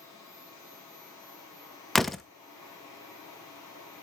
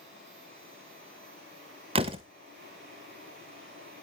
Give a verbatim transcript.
(no speech)